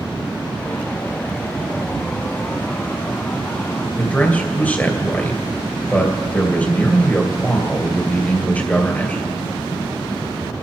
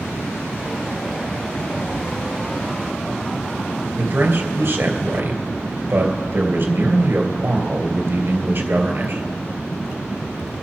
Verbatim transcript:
The dress was set right, but there was nearly a quarrel with the English governess.